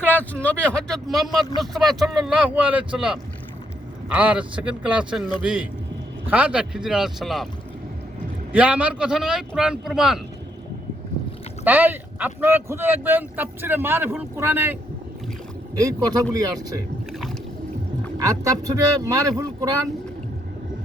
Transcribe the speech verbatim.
Class নবী হযরত মুহাম্মদ মুস্তাফা সাল্লাল্লাহু আলাইহি সাল্লাম, আর সেকেন্ড ক্লাসের নবী খাজা খিজির আলাইহিস সালাম। ইয়া আমার কথা নয়, কোরআন প্রমাণ। তাই আপনারা খুঁজে দেখবেন তাফসিরে মারিফুল কোরআনে এই কথাগুলি আসছে। আর তাফসিরে মারিফুল কোরআন